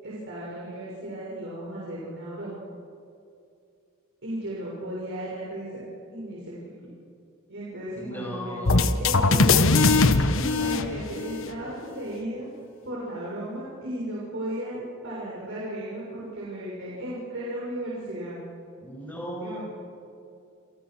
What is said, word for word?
estaba en la universidad y íbamos a hacer una broma y yo no podía de la risa y me hice pipí. Y entonces mi mamá me No. regañó y imagínate, estaba poseída por la broma y no podía parar de reírme porque me oriné en plena universidad. Y me- No.